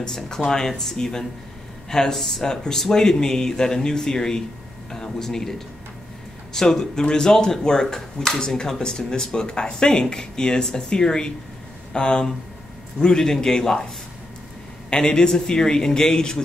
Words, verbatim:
and clients even, has uh, persuaded me that a new theory uh, was needed. So the, the resultant work, which is encompassed in this book, I think, is a theory um, rooted in gay life. And it is a theory engaged with